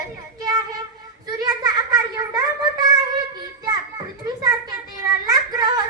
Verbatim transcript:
क्या आहे? सूर्याचा आकार एवढा मोठा आहे की त्यात पृथ्वीसारखे तेरा लाख ग्रह